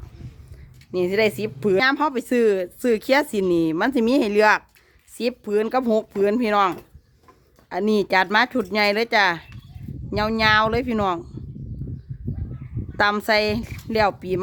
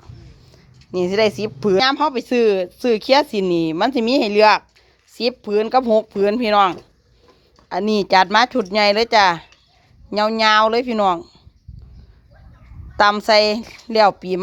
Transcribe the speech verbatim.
นี่สิได้สิบผืนยามเขาไปซื้อซื้อเคี้ยสินนี่มันสิมีให้เลือกสิบผืนกับหกผืนพี่น้องอันนี้จัดมาชุดใหญ่เลยจ้ะยาวๆเลยพี่น้องตำใส่แล้วปี